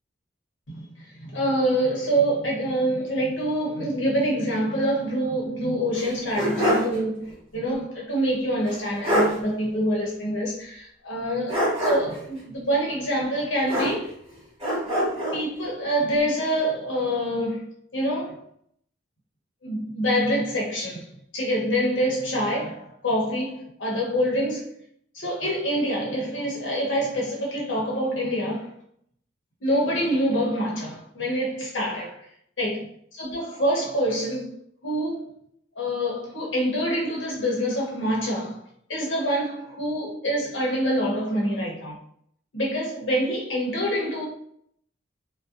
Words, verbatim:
Uh, so, I'd um, like to give an example of blue blue ocean strategy to you know to make you understand, and the people who are listening this. Uh, so, the one example can be people. Uh, there's a uh, you know beverage section. Okay, then there's chai, coffee, other cold drinks. So in India, if we if I specifically talk about India, nobody knew about matcha when it started, right? So the first person who uh, who entered into this business of matcha is the one who is earning a lot of money right now, because when he entered into